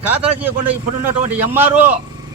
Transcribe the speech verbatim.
ఖాతరు చేయకుండా ఇప్పుడున్నటువంటి ఎంఆర్ఓ